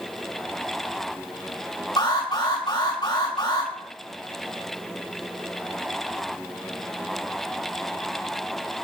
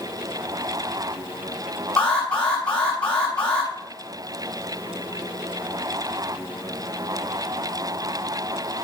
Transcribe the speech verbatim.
(no speech)